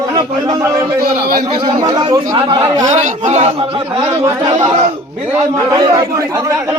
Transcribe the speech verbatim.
మీరు